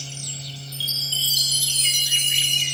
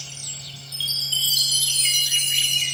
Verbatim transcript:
(no speech)